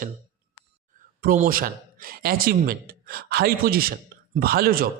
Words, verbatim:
promotion, achievement, high position, ভালো job,